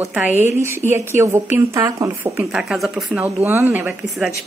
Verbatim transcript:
botar eles, e aqui eu vou pintar, quando for pintar a casa pro final do ano, né, vai precisar de